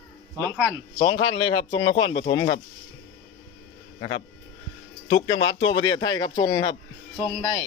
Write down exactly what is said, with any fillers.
สองคันสองคันเลยครับทรงนครปฐมครับนะครับทุกจังหวัดทั่วประเทศไทยครับทรงครับทรงได้